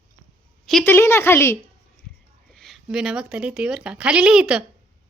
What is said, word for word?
हिथं लिही ना खाली. बिना बघता लिहिते बरं का. खाली लिही इथं.